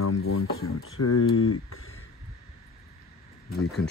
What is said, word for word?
I'm going to take the control.